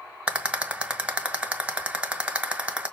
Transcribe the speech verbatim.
(no speech)